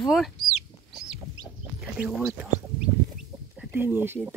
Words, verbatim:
Cadê o outro? Cadê, minha gente?